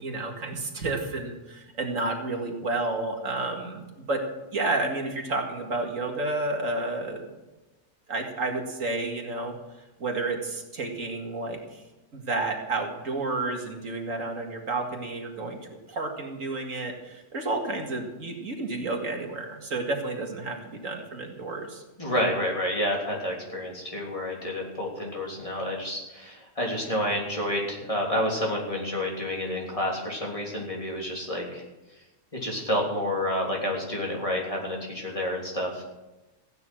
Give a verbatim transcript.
you know, kind of stiff and and not really well. Um, but yeah, I mean, if you're talking about yoga, uh, I I would say, you know, whether it's taking like that outdoors and doing that out on your balcony or going to a park and doing it, there's all kinds of you, you can do yoga anywhere. So it definitely doesn't have to be done from indoors. Right, right, right. Yeah, I've had that experience too, where I did it both indoors and out. I just, I just know I enjoyed. Uh, I was someone who enjoyed doing it in class for some reason. Maybe it was just like it just felt more uh, like I was doing it right, having a teacher there and stuff.